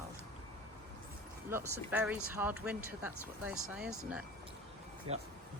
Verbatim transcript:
Lots of berries, hard winter, that's what they say, isn't it? Yeah.